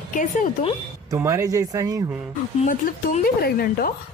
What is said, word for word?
कैसे हो तुम? तुम्हारे जैसा ही हूँ। मतलब तुम भी प्रेग्नेंट हो?